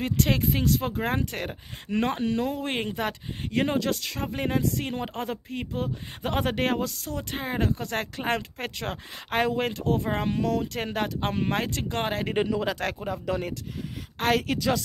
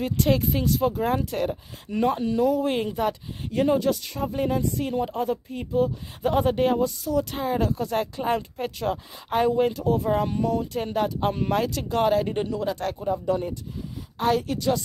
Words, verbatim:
we take things for granted, not knowing that, you know, just traveling and seeing what other people. The other day I was so tired because I climbed Petra. I went over a mountain that, almighty God, I didn't know that I could have done it. I it just